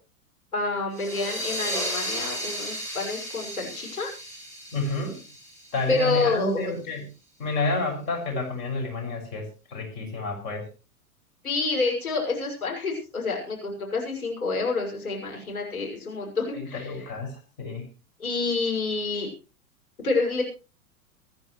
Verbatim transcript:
Ah, vendían en Alemania unos panes con salchicha, Ujú. También, sí, pero porque mi novia me ha contado que la comida en Alemania sí es riquísima, pues. sí, de hecho, esos panes, o sea, me costó casi cinco euros, o sea, imagínate, es un montón. treinta lucas, sí. Y, pero le